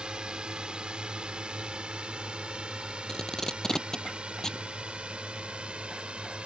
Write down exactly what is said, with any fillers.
(no speech)